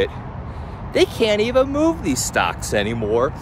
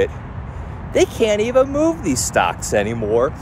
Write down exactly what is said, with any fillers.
They can't even move these stocks anymore.